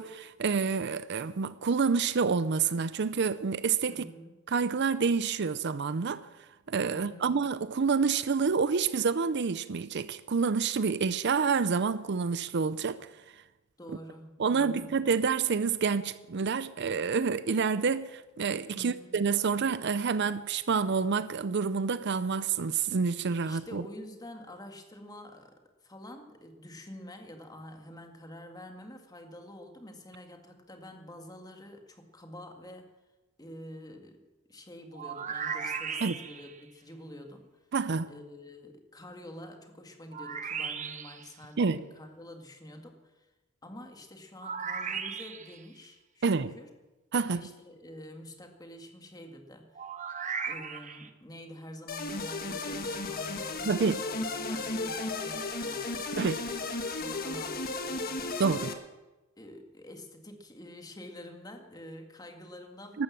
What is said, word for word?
e, kullanışlı olmasına. Çünkü estetik kaygılar değişiyor zamanla. E, ama o kullanışlılığı o hiçbir zaman değişmeyecek. Kullanışlı bir eşya her zaman kullanışlı olacak. Doğru, Ona doğru. dikkat ederseniz gençler e, ileride e, iki üç sene sonra e, hemen pişman olmak durumunda kalmazsınız. Sizin için rahat İşte o olur. yüzden araştırma falan e, düşünme ya da "Aa, hemen karar vermeme faydalı oldu. Mesela yatakta ben bazaları çok kaba ve e, şey buluyordum, yani gösterişsiz Evet. buluyordum, itici buluyordum. E, karyola çok hoşuma gidiyordu. Kibar, minimal, sade bir Evet. karyola düşünüyordum. Ama işte şu an kaldığımız ev geniş Evet. şükür. Ve işte e, müstakbel eşim şey dedi. e, Neydi, her zaman ihtiyacımız olan malzemelerin Tabii. çoğu Tabii. aman Doğru. e, estetik e, şeylerimden, e, kaygılarımdan